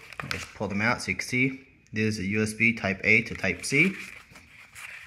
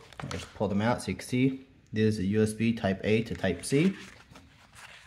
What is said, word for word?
Let's pull them out so you can see. This is a U S B type A to type C.